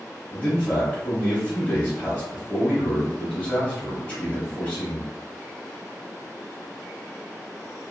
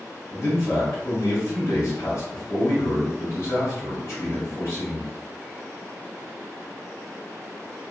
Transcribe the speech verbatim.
And in fact, only a few days passed before we heard of the disaster which we had foreseen.